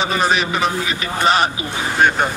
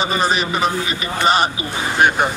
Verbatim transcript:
Ano na rin ito ng itim plato.